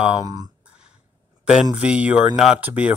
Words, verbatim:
Um, Benvie, you are not to be